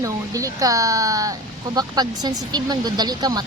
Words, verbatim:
No, dili ka, kung baka pag sensitive man, dali ka mat